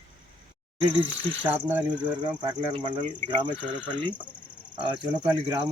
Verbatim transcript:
district Shadnagar నియోజకవర్గం కాకినాడ మండల్ గ్రామ చౌడపల్లి చౌడపల్లి గ్రామ